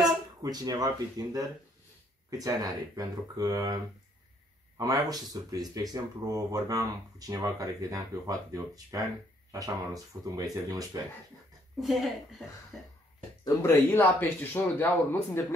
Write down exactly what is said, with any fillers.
cu cineva pe Tinder, câți ani are, pentru că am mai avut și surprize. Spre exemplu, vorbeam cu cineva care credeam că e o fată de optsprezece ani și așa m-am să fut un băiețel de unsprezece ani. În Brăila, peștișorul de aur nu-ți îndeplinește